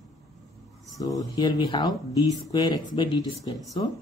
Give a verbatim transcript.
So here we have d square x by dt square. So